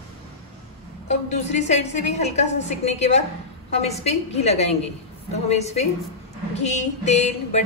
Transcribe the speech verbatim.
अब दूसरी साइड से भी हल्का सा सिकने के बाद हम इस पे घी लगाएंगे। तो हम इस पे घी, तेल,